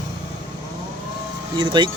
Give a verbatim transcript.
ఇది పైకి